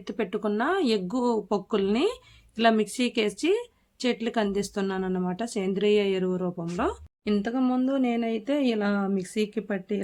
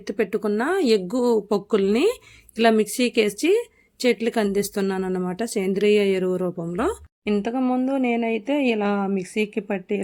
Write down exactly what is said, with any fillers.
ఎత్తి పెట్టుకున్న ఎగ్గు పొక్కుల్ని ఇలా మిక్సీకి వేసి చెట్లకు అందిస్తున్నాను అన్నమాట సేంద్రియ ఎరువు రూపంలో. ఇంతకుముందు నేనైతే ఇలా మిక్సీకి పట్టి